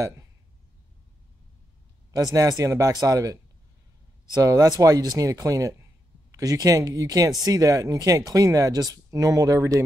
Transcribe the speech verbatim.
That's nasty on the back side of it. So that's why you just need to clean it, because you can't you can't see that and you can't clean that just normal to everyday